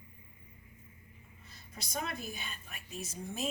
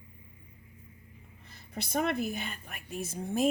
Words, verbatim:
For some of you, you had like these major